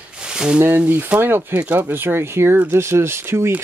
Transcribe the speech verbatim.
And then the final pickup is right here. This is two weeks